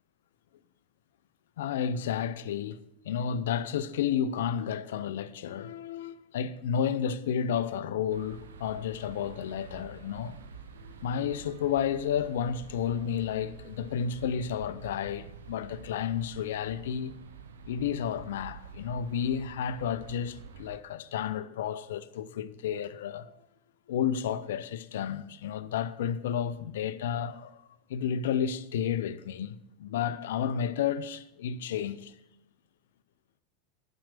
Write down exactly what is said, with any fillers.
Uh, exactly. You know, that's a skill you can't get from the lecture. Like knowing the spirit of a role, not just about the letter, you know. My supervisor once told me like the principal is our guide, but the client's reality, it is our map. You know, we had to adjust like a standard process to fit their uh, old software systems. You know, that principle of data, it literally stayed with me, but our methods, it changed.